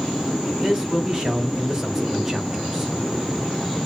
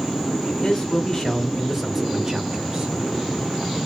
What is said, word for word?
This will be shown in the subsequent chapters.